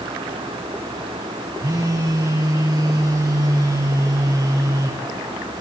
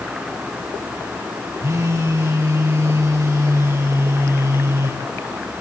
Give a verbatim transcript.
(no speech)